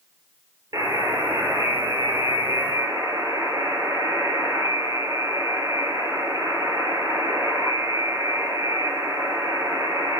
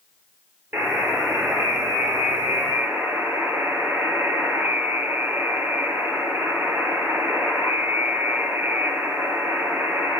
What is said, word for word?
(no speech)